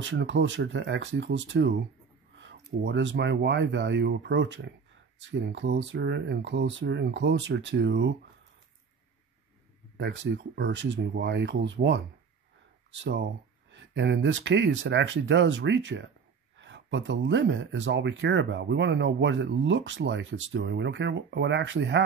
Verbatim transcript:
closer and closer to x equals two, what is my y value approaching? It's getting closer and closer and closer to x equal, or excuse me, y equals one. So, and in this case, it actually does reach it. But the limit is all we care about. We want to know what it looks like it's doing. We don't care what actually happens.